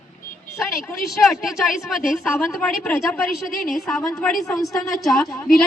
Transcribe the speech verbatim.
सन एकोणीसशे अठ्ठेचाळीस मध्ये सावंतवाडी प्रजा परिषदेने सावंतवाडी संस्थानाच्या